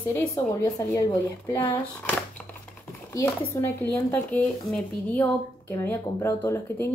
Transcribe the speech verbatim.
Cerezo, volvió a salir el Body Splash. Y esta es una clienta que me pidió, que me había comprado todos los que tenía.